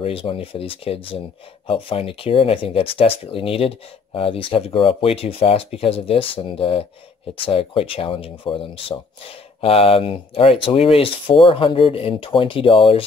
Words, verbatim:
raise money for these kids and help find a cure, and I think that's desperately needed. Uh, these have to grow up way too fast because of this, and uh, it's uh, quite challenging for them. So, um, all right, so we raised four hundred twenty dollars